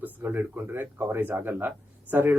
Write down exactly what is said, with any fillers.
ಪುಸ್ತಕಗಳು ಹಿಡ್ಕೊಂಡ್ರೆ ಕವರೇಜ್ ಆಗಲ್ಲ. ಸರ್